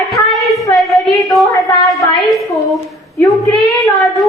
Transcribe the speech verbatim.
अट्ठाईस फरवरी दो हजार बाईस को यूक्रेन और